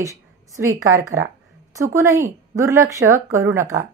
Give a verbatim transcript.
स्वीकार करा. चुकूनही दुर्लक्ष करू नका.